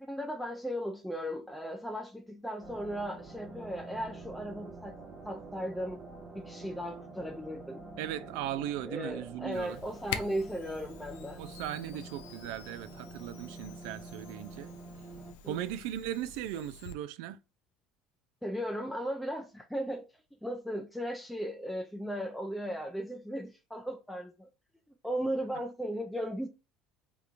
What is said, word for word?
Filmde de ben şeyi unutmuyorum. Ee, savaş bittikten sonra şey yapıyor ya, eğer şu arabamı sat, satsaydım bir kişiyi daha kurtarabilirdim. Evet, ağlıyor değil mi? Ee, Üzülüyor. evet, o sahneyi seviyorum ben de. O sahne de çok güzeldi. Evet, hatırladım şimdi sen söyleyince. Komedi filmlerini seviyor musun Roşna? Seviyorum ama biraz nasıl trashy e, filmler oluyor ya, Recep İvedik falan tarzı. Onları ben seyrediyorum.